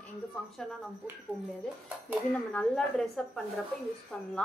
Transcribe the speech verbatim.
எங்கள் ஃபங்க்ஷனாக நம்ம போட்டு போக முடியாது. மேபி நம்ம நல்லா ட்ரெஸ் அப் பண்ணுறப்ப யூஸ் பண்ணலாம்.